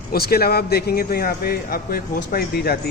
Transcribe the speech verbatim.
उसके अलावा आप देखेंगे तो यहाँ पे आपको एक होस पाइप दी जाती है।